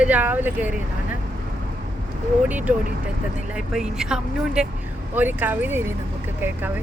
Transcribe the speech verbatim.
രാവിലെ കയറിയതാണ്, ഓടിയിട്ട് ഓടിയിട്ട് എത്തുന്നില്ല. ഇപ്പം ഇനി അമ്മുവിൻ്റെ ഒരു കവിത ഇനി നമുക്ക് കേൾക്കാവേ.